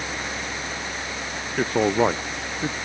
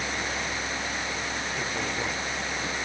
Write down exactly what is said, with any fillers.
It's all right. It's